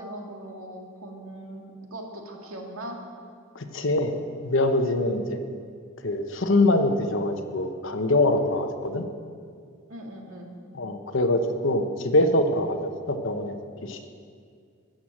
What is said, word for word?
마지막으로 본 것도 다 기억나? 그치. 우리 아버지는 이제 그 술을 많이 드셔가지고 간경화로 돌아가셨거든? 응, 응, 응. 어, 그래가지고 집에서 돌아가셨어, 병원에서 계시.